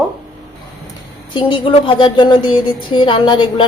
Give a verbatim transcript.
চিংড়িগুলো ভাজার জন্য দিয়ে দিচ্ছি রান্নার রেগুলার